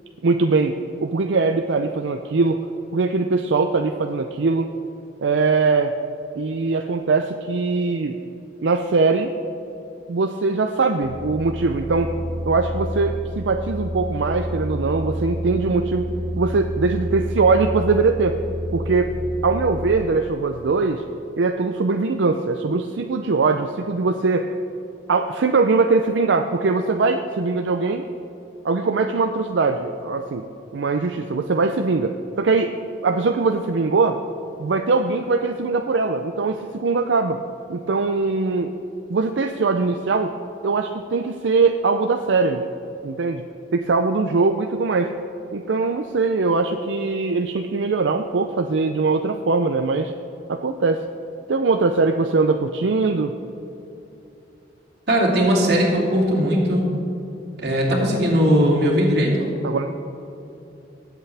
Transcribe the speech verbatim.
muito bem o porquê que a Abby está ali fazendo aquilo, por que aquele pessoal está ali fazendo aquilo. É, e acontece que na série você já sabe o motivo, então eu acho que você simpatiza um pouco mais, querendo ou não, você entende o motivo, você deixa de ter esse ódio que você deveria ter, porque ao meu ver, The Last of Us dois, ele é tudo sobre vingança, é sobre o ciclo de ódio, o ciclo de você, sempre alguém vai querer se vingar, porque você vai se vingar de alguém, alguém comete uma atrocidade, assim, uma injustiça, você vai e se vinga, só que aí a pessoa que você se vingou, vai ter alguém que vai querer se vingar por ela, então esse ciclo acaba, então você ter esse ódio inicial, eu acho que tem que ser algo da série, entende? Tem que ser algo do jogo e tudo mais. Então, não sei, eu acho que eles tinham que melhorar um pouco, fazer de uma outra forma, né? Mas acontece. Tem alguma outra série que você anda curtindo? Cara, tem uma série que eu curto muito. É, tá conseguindo me ouvir direito? Agora